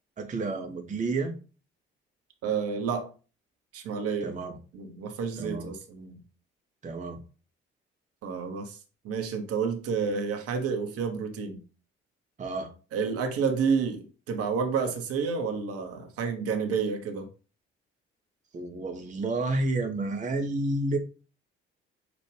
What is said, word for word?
أكلة مقلية. آه لا، مش معلية. تمام. ما فيهاش زيت تمام. اصلا. تمام. خلاص ماشي، انت قلت هي حادق وفيها بروتين. اه. الأكلة دي تبقى وجبة أساسية ولا حاجة جانبية كده؟ والله يا معلم،